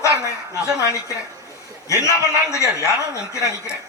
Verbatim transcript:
நிக்கிறேன். என்ன பண்ணாலும் தெரியாது, யாரும் நிக்கிறேன் நிக்கிறேன்